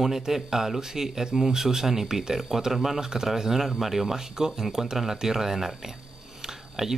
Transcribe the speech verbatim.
Únete a Lucy, Edmund, Susan y Peter, cuatro hermanos que a través de un armario mágico encuentran la tierra de Narnia. Allí